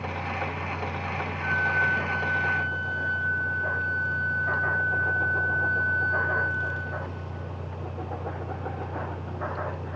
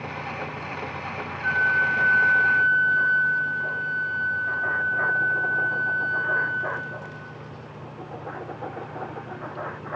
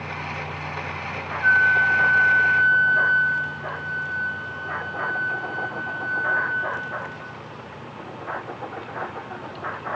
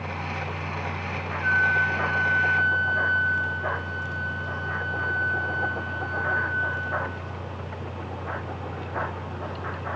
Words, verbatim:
(no speech)